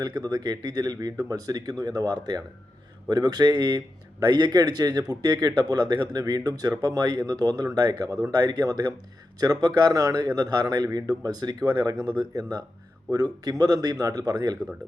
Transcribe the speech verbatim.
നിൽക്കുന്നത് K T Jaleel വീണ്ടും മത്സരിക്കുന്നു എന്ന വാർത്തയാണ്. ഒരുപക്ഷെ ഈ ഡൈയൊക്കെ അടിച്ചു കഴിഞ്ഞ് പുട്ടിയൊക്കെ ഇട്ടപ്പോൾ അദ്ദേഹത്തിന് വീണ്ടും ചെറുപ്പമായി എന്ന് തോന്നലുണ്ടായേക്കാം. അതുകൊണ്ടായിരിക്കാം അദ്ദേഹം ചെറുപ്പക്കാരനാണ് എന്ന ധാരണയിൽ വീണ്ടും മത്സരിക്കുവാൻ ഇറങ്ങുന്നത് എന്ന ഒരു കിംവദന്തിയും നാട്ടിൽ പറഞ്ഞു കേൾക്കുന്നുണ്ട്.